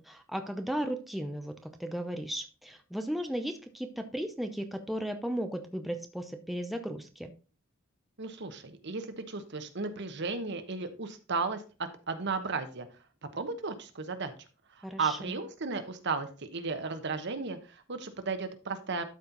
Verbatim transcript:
А когда рутинную, вот как ты говоришь, возможно, есть какие-то признаки, которые помогут выбрать способ перезагрузки? Ну слушай, если ты чувствуешь напряжение или усталость от однообразия, попробуй творческую задачу. А Хорошо. при умственной усталости или раздражении лучше подойдет простая